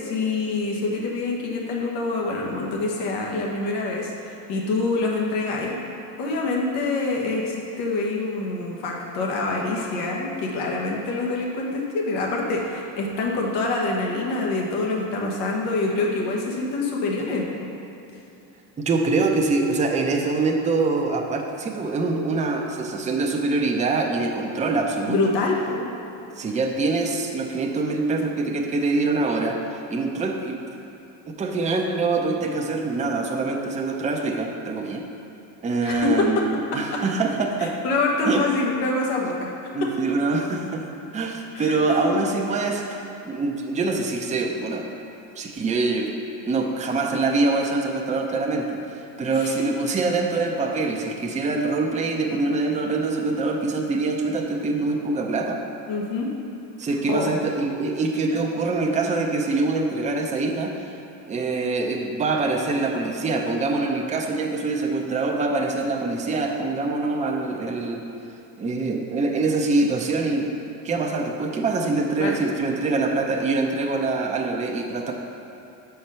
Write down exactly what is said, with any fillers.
Si si a ti te piden quinientas lucas o bueno, el monto que sea la primera vez y tú los entregáis, obviamente existe ahí un factor avaricia que claramente los delincuentes tienen. Aparte, están con toda la adrenalina de todo lo que está pasando y yo creo que igual se sienten superiores. Yo creo que sí, o sea, en ese momento, aparte, sí, pues, es un- una sensación de superioridad y de control absoluto. Brutal. Si ya tienes los quinientos mil pesos que te, que, que te dieron ahora y, no- y prácticamente no tuviste que hacer nada, solamente secuestrar a su hija, entre comillas. Eh, Una vuelta fue así, una cosa poca. sí, una- Pero aún así puedes, yo no sé si sé, bueno, si que yo, yo- no, jamás en la vida voy a ser un secuestrador claramente, pero si me pusiera dentro del papel, si es que hiciera el roleplay de ponerme dentro del secuestrador, quizás diría, chuta, estoy pidiendo muy poca plata. Ujú. Si es que pasa, Oh. y, y que, que ocurre en el caso de que si yo voy a entregar a esa hija, eh, va a aparecer la policía. Pongámonos en el caso ya que soy el secuestrador, va a aparecer la policía. Pongámonos al- el- eh, en, en esa situación y ¿qué va a pasar después? ¿Qué pasa si, le entrega, si, si me entrega la plata y yo le entrego la, al bebé y la está